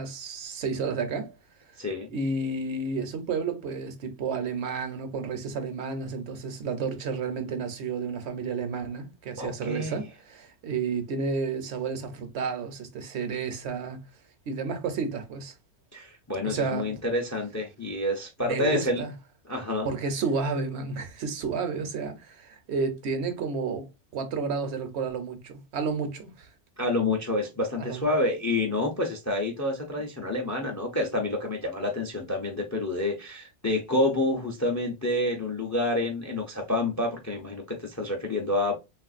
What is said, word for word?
seis horas de acá. Sí. Y es un pueblo, pues, tipo alemán, ¿no? Con raíces alemanas. Entonces, la Dorche realmente nació de una familia alemana que hacía Ok. cerveza. Y tiene sabores afrutados, este, cereza y demás cositas, pues. Bueno, O eso es muy sea, interesante y es me parte de ese... gusta Ajá. porque es suave, man. Es suave, o sea, eh, tiene como cuatro grados de alcohol a lo mucho. A lo mucho. A lo mucho es A bastante lo mucho. suave y no, pues está ahí toda esa tradición alemana, ¿no? Que es también lo que me llama la atención también de Perú, de, de cómo justamente en un lugar en, en Oxapampa, porque me imagino que te estás refiriendo a